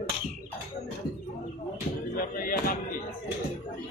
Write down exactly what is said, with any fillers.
Siapa yang ambil?